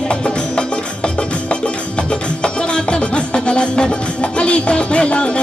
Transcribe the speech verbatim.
टमाटर मस्त कलंदर अली का पहला